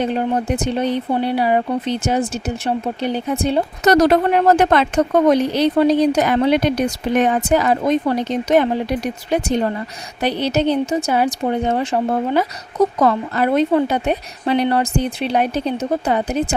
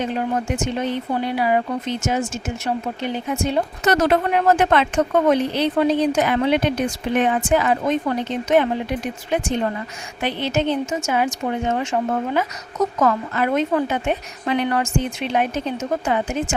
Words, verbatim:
এগুলোর মধ্যে ছিল এই ফোনের নানা রকম ফিচার্স ডিটেল সম্পর্কে লেখা ছিল। তো দুটো ফোনের মধ্যে পার্থক্য বলি, এই ফোনে কিন্তু অ্যামোলেড ডিসপ্লে আছে আর ওই ফোনে কিন্তু অ্যামোলেড ডিসপ্লে ছিল না, তাই এটা কিন্তু চার্জ পড়ে যাওয়ার সম্ভাবনা খুব কম। আর ওই ফোনটাতে মানে নট সি থ্রি লাইটে কিন্তু খুব তাড়াতাড়ি